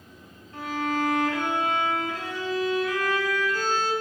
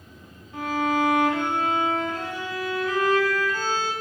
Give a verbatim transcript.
(no speech)